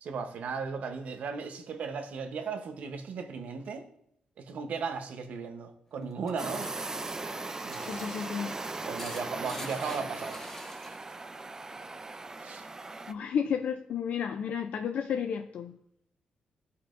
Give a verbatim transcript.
Sí, pues al final lo que dices, realmente sí que es verdad, si viajas al futuro y ves que es deprimente, es que ¿con qué ganas sigues viviendo? Con ninguna, ¿no? Pues nos viajamos, viajamos a pasar. Ay, ¿qué pre- mira, mira, esta, ¿qué preferirías tú?